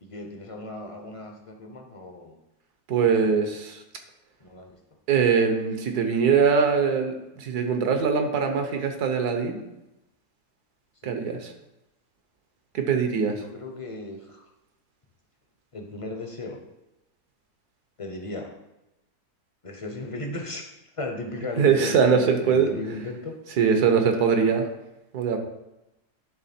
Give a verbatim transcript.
¿Y que tienes alguna, alguna situación más o Pues no la has visto? eh, si te viniera, eh, si te encontraras la lámpara mágica esta de Aladín, ¿qué Sí. harías? ¿Qué pedirías? Yo creo que el primer deseo pediría deseos infinitos, la típica, ¿no? Esa no se Que puede. invento. Sí, eso no se podría. O sea,